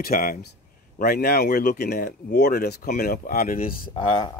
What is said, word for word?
times. Right now we're looking at water that's coming up out of this uh,